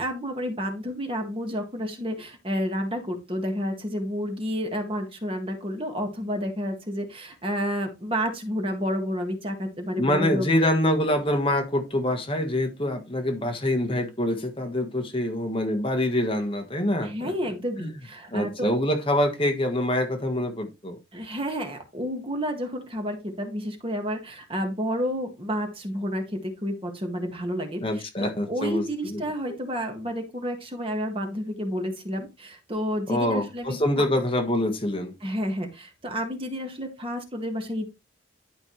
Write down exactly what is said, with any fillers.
আম্মু আমার এই বান্ধবীর আম্মু যখন আসলে অ্যা রান্না করত, দেখা যাচ্ছে যে মুরগির অ্যা মাংস রান্না করল অথবা দেখা যাচ্ছে যে অ্যা মাছ ভুনা বড়, বড় আমি চাকাতে মানে বড়, মানে বড় যেই মাছ রান্নাগুলো আপনার মা করতো বাসায়, যেহেতু আপনাকে বাসায় ইনভাইট করেছে, তাদের তো সেই ও মানে বাড়িরই রান্না, তাই না? হ্যাঁ, একদমই। আ তো আচ্ছা, ওগুলা খাবার খেয়ে কি আপনার মায়ের কথা মনে পড়তো? হ্যাঁ, হ্যাঁ, ওগুলা যখন খাবার খেতাম, বিশেষ করে আমার আ বড় মাছ ভুনা খেতে খুবই পছন্দ মানে ভালো লাগে। আচ্ছা, তো আচ্ছা ওই বুঝতে জিনিসটা পেরেছি। হয়তোবা মানে কোনো এক সময় আমি আমার বান্ধবীকে বলেছিলাম। তো ও যেদিন আসলে আমি ফা পছন্দের কথাটা বলেছিলেন। হ্যাঁ, হ্যাঁ। তো আমি যেদিন আসলে ফার্স্ট ওদের বাসায়